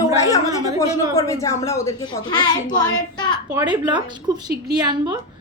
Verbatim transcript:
ওরাই আমাদেরকে প্রশ্ন করবে যে আমরা ওদেরকে কতটা চিনি। পরেরটা পরে ব্লগ খুব শীঘ্রই আনবো,